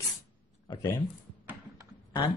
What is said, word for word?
Okay, and